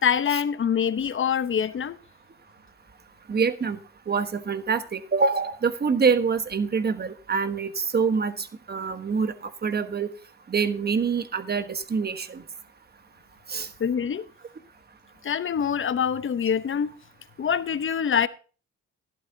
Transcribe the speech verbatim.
Thailand, maybe, or Vietnam. Vietnam was a fantastic. The food there was incredible and it's so much uh, more affordable than many other destinations. Really? Tell me more about Vietnam. What did you like?